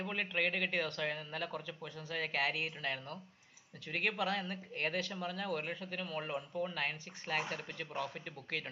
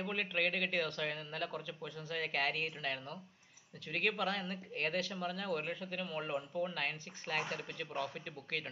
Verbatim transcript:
അടിപൊളി ട്രേഡ് കിട്ടിയ ദിവസമായിരുന്നു. ഇന്നലെ കുറച്ച് പൊസിഷൻസ് ക്യാരി ചെയ്തിട്ടുണ്ടായിരുന്നു. ചുരുക്കി പറഞ്ഞാൽ ഇന്ന് ഏകദേശം പറഞ്ഞാൽ ഒരു ലക്ഷത്തിന് മുകളിൽ one point nine six lakhs അടുപ്പിച്ച് പ്രോഫിറ്റ് ബുക്ക് ചെയ്തിട്ടുണ്ട്.